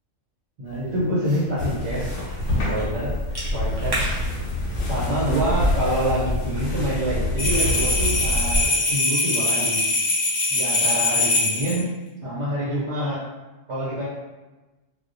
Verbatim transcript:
Nah itu gue sering pakai cash, wallet, wallet. Sama gua kalau lagi tinggi tuh main lagi. Jadi lagi gua tuh uh, seminggu tuh dua kali. Di antara hari Senin sama hari Jumat. Kalau kita